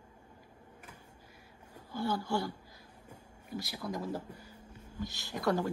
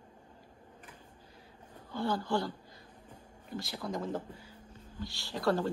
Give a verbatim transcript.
Hold on, hold on. Let me check on the window. Let me check on the window.